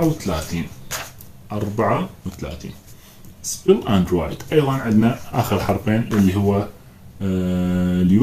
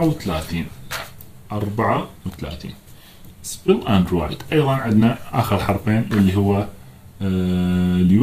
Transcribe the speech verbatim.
وثلاثين أربعة وثلاثين. سبل اند رايت. ايضا عندنا اخر حرفين اللي هو آه